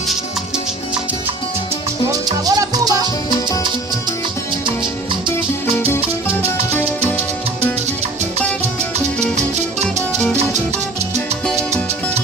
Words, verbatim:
Con sabor a Cuba.